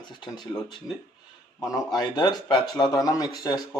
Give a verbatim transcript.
కన్సిస్టెన్సీలో వచ్చింది. మనం ఐదర్ స్పాచులాతో అయినా మిక్స్ చేసుకో